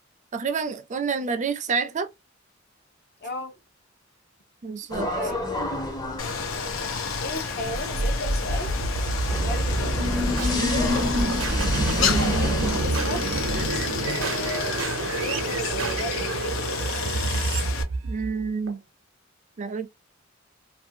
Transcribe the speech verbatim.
تقريبا قلنا المريخ ساعتها. اه. بالظبط. ايه الحيوان اسألك سؤال غريب شوية. ايه الحيوان اللي اسمه آه بيولد من غير ايدين؟ مم، لا